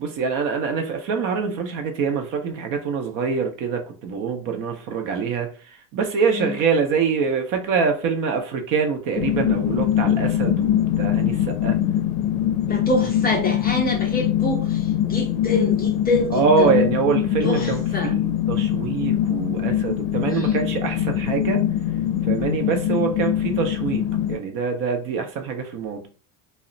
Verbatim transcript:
بص يعني انا انا انا في افلام العربي ما اتفرجش حاجات ياما، اتفرجت يمكن حاجات وانا صغير كده كنت بجبر ان انا اتفرج عليها. بس هي مم. شغاله، زي فاكره فيلم افريكانو تقريبا، او اللي هو بتاع الاسد وبتاع هاني السقا. ده تحفة، ده أنا بحبه جدا جدا اه جدا. يعني هو الفيلم كان تحفة. فيه تشويق واسد وبتاع، مع انه ما كانش احسن حاجه فاهماني، بس هو كان فيه تشويق يعني، ده ده دي احسن حاجه في الموضوع.